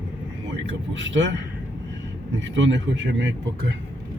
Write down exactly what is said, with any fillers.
Мойка пуста. Ніхто не хоче мити поки.